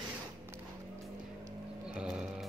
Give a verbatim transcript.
Uh,